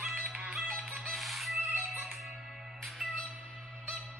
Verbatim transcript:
(no speech)